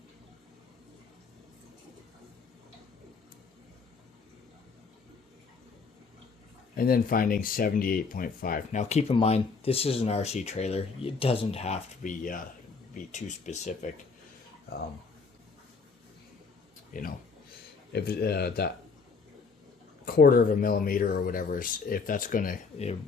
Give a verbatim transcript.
And then finding seventy-eight point five. Now keep in mind, this is an R C trailer. It doesn't have to be uh, be too specific. Um, you know, if uh, that quarter of a millimeter or whatever, if that's going to